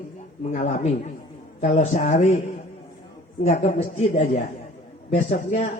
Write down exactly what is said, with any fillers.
mengalami. Kalau sehari nggak ke masjid aja, besoknya